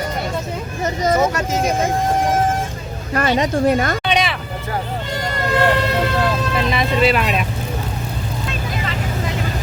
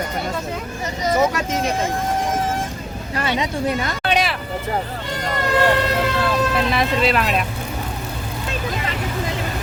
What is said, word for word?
चौका तीन येत आहे ना ना तुम्ही ना बांगड्या पन्नास रुपये बांगड्या